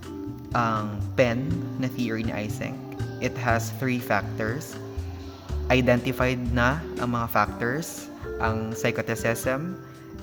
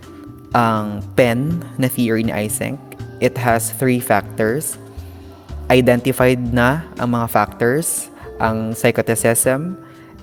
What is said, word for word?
ang pen na theory ni Eysenck. It has three factors. Identified na ang mga factors, ang psychoticism,